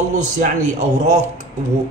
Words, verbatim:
خلص يعني اوراق